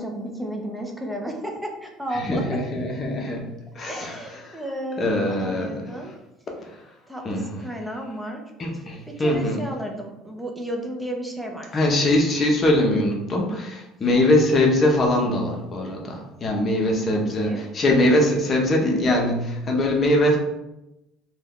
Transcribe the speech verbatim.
bikini güneş kremi aldım. ee, tatlı su kaynağım var. Bir kere şey alırdım. Bu iyodin diye bir şey var. Ha, şey, şeyi söylemeyi unuttum. Meyve sebze falan da var bu arada. Yani meyve sebze. Şey meyve se- sebze değil yani. Hani böyle meyve